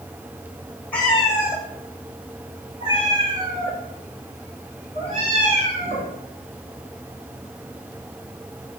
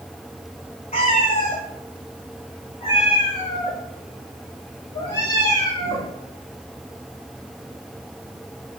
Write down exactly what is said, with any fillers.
(no speech)